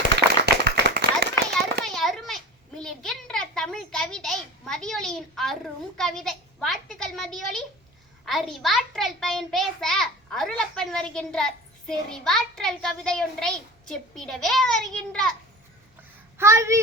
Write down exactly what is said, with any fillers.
அருமை அருமை அருமை. மிளிர்கின்ற தமிழ் கவிதை மதியொலியின் அரும் கவிதை. வாழ்த்துக்கள் மதியொலி. அறிவாற்றல் பயன் பேச அருளப்பன் வருகின்றார். செறிவாற்றல் கவிதை ஒன்றை செப்பிடவே வருகின்றார்.